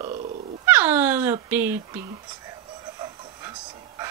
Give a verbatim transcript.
Oh, baby.